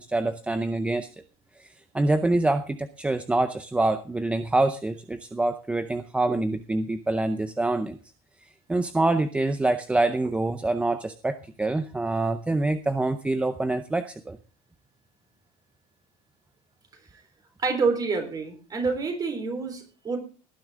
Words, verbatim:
instead of standing against it. And Japanese architecture is not just about building houses, it's about creating harmony between people and their surroundings. Even small details like sliding doors are not just practical, uh, they make the home feel open and flexible. I totally agree. And the way they use wood